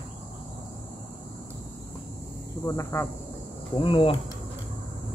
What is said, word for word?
ทุกคนนะครับผงนัว